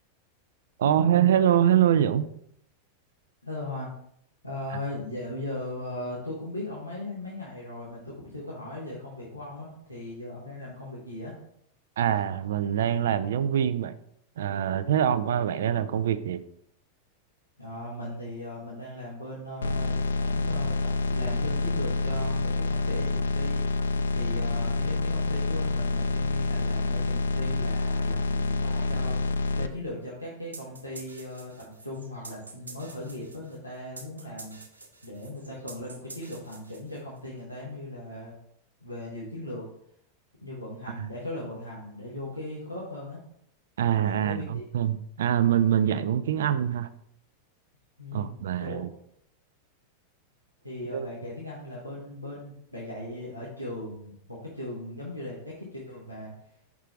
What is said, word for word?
Oh, he- hello, hello Dũng. Hello Hòa. Ờ, dạo giờ ờ, tôi cũng biết ông mấy mấy ngày rồi mà tôi cũng chưa có hỏi về công việc của ông á, thì giờ ông đang làm công việc gì á? À, mình đang làm giáo viên bạn. À, thế ông à, bạn đang làm công việc gì? Ờ, mình thì ờ, mình đang làm bên ờ, mảng ờ, làm bên chiến lược cho một cái công ty agency. Thì ờ, như cái công ty của mình là như là làm agency, là làm lại cho cho chiến lược cho các cái công ty ờ, tầm trung hoặc là mới khởi nghiệp á, người ta muốn làm để người ta cần lên một cái chiến lược hoàn chỉnh cho công ty người ta, giống như là về nhiều chiến lược như vận hành, đa số là vận hành để vô cái khớp hơn á. À, Thì cái à, việc gì? ok. À, mình mình dạy môn tiếng Anh ha. Ồ, Ừ. và Thì ờ, bạn dạy tiếng Anh là bên bên bạn dạy ở trường, một cái trường giống như là các cái trường mà